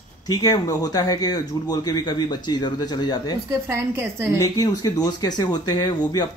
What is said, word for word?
ठीक है, होता है कि झूठ बोल के भी कभी बच्चे इधर उधर चले जाते हैं, उसके फ्रेंड कैसे हैं, लेकिन उसके दोस्त कैसे होते हैं वो भी